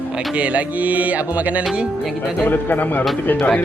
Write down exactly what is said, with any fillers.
Okey, lagi apa makanan lagi yang kita ada? Boleh tukar nama roti pendok.